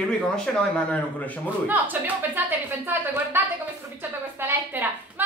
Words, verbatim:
Lui conosce noi, ma noi non conosciamo lui. No, ci abbiamo pensato e ripensato, guardate come è stropicciata questa lettera. Ma